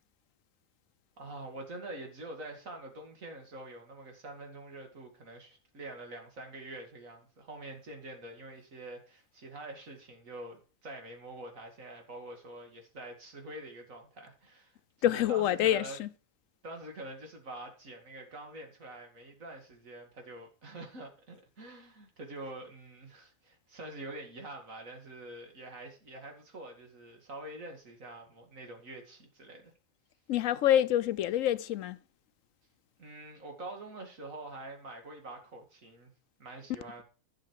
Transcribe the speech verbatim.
啊，我真的也只有在上个冬天的时候有那么个三分钟热度，可能是练了两三个月这个样子。后面渐渐的因为一些其他的事情，就再也没摸过它。现在包括说也是在吃灰的一个状态，就是对，当我时可能的也是。当时可能就是把茧那个刚练出来没一段时间，它就它就嗯，算是有点遗憾吧，但是也还也还不错，就是稍微认识一下某那种乐器之类的。你还会就是别的乐器吗？嗯，我高中的时候还买过一把口琴，蛮喜欢。